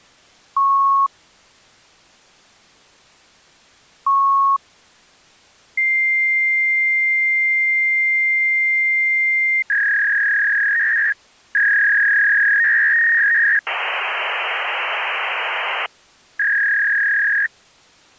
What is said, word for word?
(no speech)